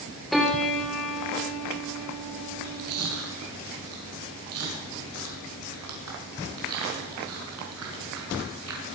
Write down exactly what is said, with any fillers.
(no speech)